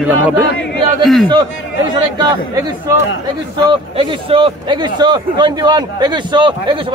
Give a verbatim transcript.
দিলাম হবে একুশশো একুশশো একুশশো একুশশো একুশশো টোয়েন্টি ওয়ান একুশশো একুশশো